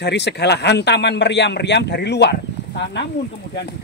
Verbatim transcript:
dari segala hantaman meriam-meriam dari luar. Nah, namun kemudian